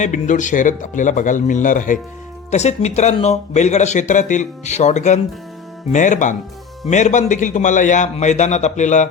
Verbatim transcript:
बिनजोड शर्यत आपल्याला बघायला मिळणार आहे. तसेच मित्रांनो, बैलगाडा क्षेत्रातील शॉटगन मेहरबान मेहरबान देखील तुम्हाला या मैदानात आपल्याला